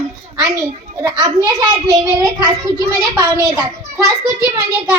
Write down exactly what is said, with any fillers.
आणि आपल्या शाळेत वेगवेगळे खास खुर्चीमध्ये पाहुणे येतात. खास खुर्ची म्हणजे काय?